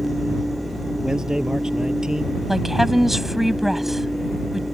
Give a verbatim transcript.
Wednesday, March nineteenth. Like heaven's free breath,